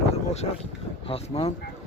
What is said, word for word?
Boşa Hasman